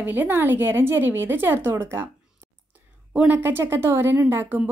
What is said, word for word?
അളവിൽ നാളികേരം ചെരുവിയത് ചേർത്ത് കൊടുക്കാം. ഉണക്കച്ചക്ക തോരൻ ഉണ്ടാക്കുമ്പോൾ